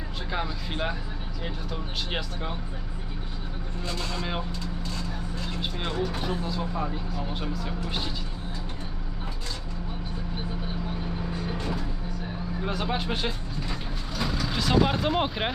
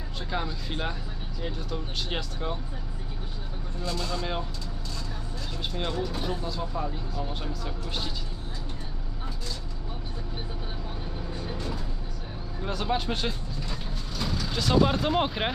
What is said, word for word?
Czekamy chwilę, jedzie tą trzydziestką. Tyle możemy ją, żebyśmy ją równo złapali. O, możemy sobie puścić. W ogóle zobaczmy, czy, czy są bardzo mokre.